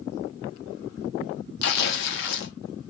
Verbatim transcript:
(no speech)